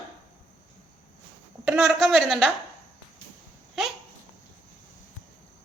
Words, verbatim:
കുട്ടന് ഉറക്കം വരുന്നുണ്ടോ? ഏ